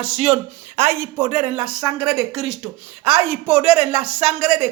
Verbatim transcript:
Hay poder en la sangre de Cristo. Hay poder en la sangre de